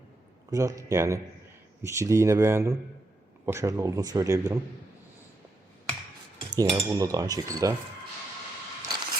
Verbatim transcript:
Güzel. Yani işçiliği yine beğendim. Başarılı olduğunu söyleyebilirim. Yine bunda da aynı şekilde